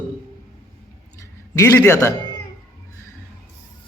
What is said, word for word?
गेली ती आता.